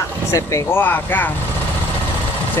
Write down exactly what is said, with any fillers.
Se pegó acá.